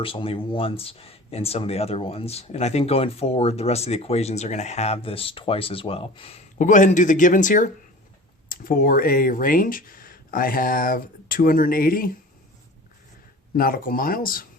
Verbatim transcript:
only once in some of the other ones. And I think going forward, the rest of the equations are going to have this twice as well. We'll go ahead and do the givens here. For a range, I have two hundred eighty nautical miles.